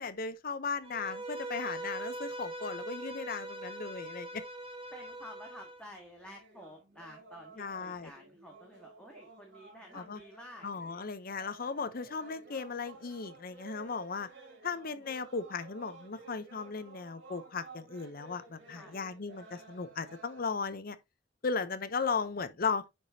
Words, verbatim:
แต่เดินเข้าบ้านนางเพื่อจะไปหานางแล้วซื้อของก่อนแล้วก็ยื่นให้นางตรงนั้นเลย อะไรอย่างเงี้ย เป็นความประทับใจแรกพบนะ ตอนทใชี่่ คุยกัน เขาก็เลยแบบ โอ๊ย คนนี้แนะนเราก็ ำดีมาก อ๋อ อะไรอย่างเงี้ย แล้วเขาก็บอก "เธอชอบเล่นเกมอะไรอีก?" อะไรอย่างเงี้ย ฉันก็บอกว่า "ถ้าเป็นแนวปลูกผัก" ฉันบอก "ฉันไม่ค่อยชอบเล่นแนวปลูกผักอย่างอื่นแล้วอะ แบบหาค่ะ ยากที่มันจะสนุก อาจจะต้องรอ" อะไรเงี้ย คือหลังจากนั้นก็ลองเหมือนลอง